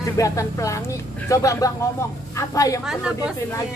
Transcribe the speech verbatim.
Jembatan Pelangi. Coba Mbak ngomong, apa yang mana perlu diitin lagi?